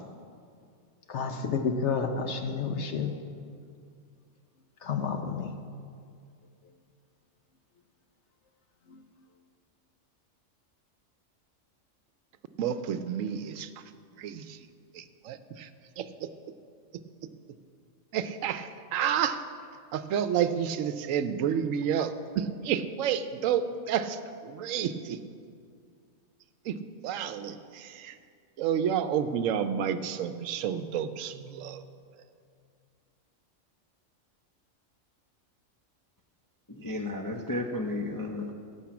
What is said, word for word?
God said, baby girl, I thought she knew it was you. Come on with me. Come up with me is crazy. Wait, what? I felt like you should have said, bring me up. Wait, don't, that's crazy. Wow. Yo, y'all open y'all mics up and show dope some love, man. Yeah, nah, that's definitely, uh,